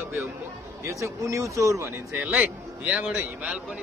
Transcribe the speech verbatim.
यो चाहिँ उन्यु चौर भनिन्छ यसलाई। यहाँबाट हिमाल पनि